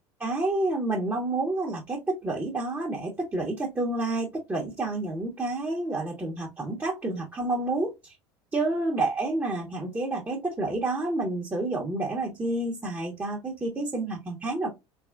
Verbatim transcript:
Cái mình mong muốn á là cái tích lũy đó để tích lũy cho tương lai, tích lũy cho những cái, gọi là, trường hợp khẩn cấp, trường hợp không mong muốn. Chứ để mà thậm chí là cái tích lũy đó mình sử dụng để mà chi xài cho cái chi phí sinh hoạt hàng tháng đâu.